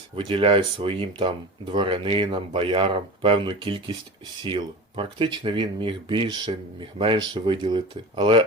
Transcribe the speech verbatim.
виділяє своїм там дворянинам, боярам певну кількість сіл. Практично він міг більше, міг менше виділити, але